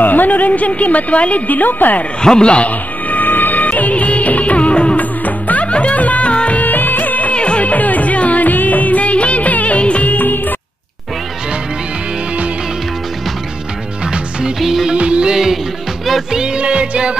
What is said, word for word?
मनोरंजन के मतवाले दिलों पर हमला। रसीले जवानी